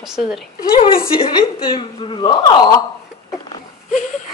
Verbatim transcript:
Vad säger du? Jo, men ser det inte bra?